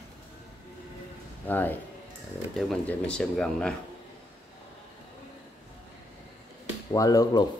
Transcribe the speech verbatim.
Đây, để mình cho mình xem gần nè, quá lớn luôn.